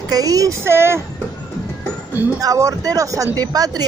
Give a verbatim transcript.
que hice, aborteros antipatria.